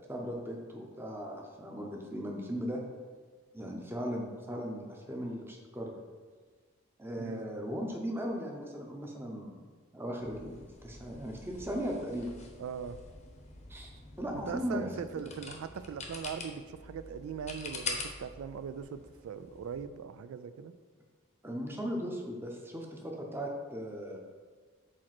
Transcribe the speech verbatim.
ستاند بيتو بتاع مورجان فريمان. الفيلم ده يعني فعلا فعلا من الافلام اللي مش هتتكرر. آه وهو مش قديم قوي يعني، مثلا نقول مثلا اواخر التسعينات يعني في التسعينات تقريبا. اه لا انت اصلا في, في, في حتى في الافلام العربي بتشوف حاجات قديمه يعني، شفت افلام ابيض واسود قريب او حاجه زي كده؟ مش ابيض واسود بس شفت الفتره بتاعت